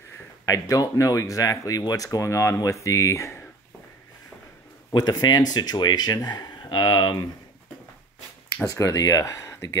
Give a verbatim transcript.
I don't know exactly what's going on with the with the fan situation. Um, let's go to the uh, the gas.